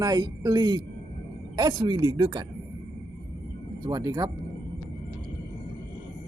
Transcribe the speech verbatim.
ในลีก เอส วี League ด้วยกันสวัสดีครับ